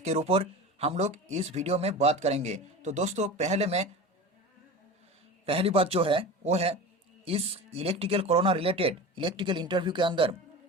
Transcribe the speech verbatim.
के ऊपर हम लोग इस वीडियो में बात करेंगे। तो दोस्तों पहले मैं पहली बात जो है वो है इस electrical corona related electrical interview के अंदर